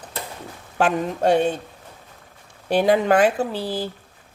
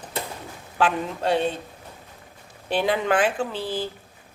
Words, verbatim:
ปั่นไอ้ไอ้นั่นไม้ก็มี